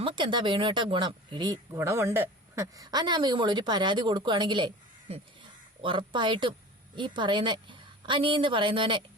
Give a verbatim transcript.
നമുക്കെന്താ വേണുവേട്ട ഗുണം? ഇടി ഗുണമുണ്ട്. അനാമികമോൾ ഒരു പരാതി കൊടുക്കുവാണെങ്കിലേ ഉറപ്പായിട്ടും ഈ പറയുന്ന അനിയെന്ന് പറയുന്നവനെ